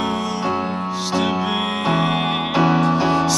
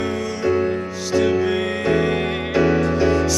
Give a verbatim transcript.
used to be.